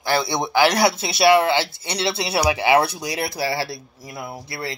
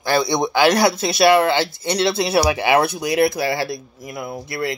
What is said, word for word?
I, it, I didn't have to take a shower. I ended up taking a shower like an hour or two later because I had to, you know, get ready